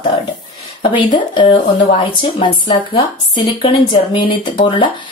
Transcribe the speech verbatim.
Third. അപ്പൊ ഇത് ഒന്ന് വായിച്ച് മനസ്സിലാക്കുക. സിലിക്കണും ജർമ്മേനിയം പോലുള്ള